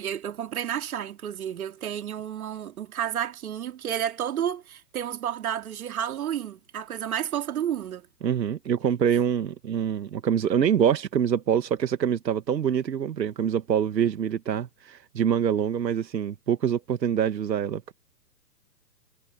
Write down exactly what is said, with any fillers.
Eu, eu comprei na Chá, inclusive. Eu tenho um, um casaquinho que ele é todo. Tem uns bordados de Halloween. É a coisa mais fofa do mundo. Uhum. Eu comprei um, um- uma camisa. Eu nem gosto de camisa polo, só que essa camisa tava tão bonita que eu comprei. Uma camisa polo verde militar, de manga longa, mas assim, poucas oportunidades de usar ela.